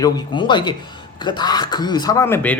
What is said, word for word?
매력이 있고 뭔가 이게 다 그 사람의 매력